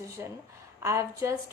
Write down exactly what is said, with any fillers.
decision. I've just